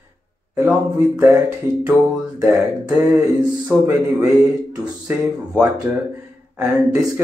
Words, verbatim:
Along with that, he told that there is so many ways to save water and discuss